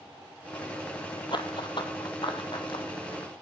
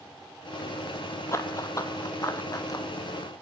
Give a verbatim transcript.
(no speech)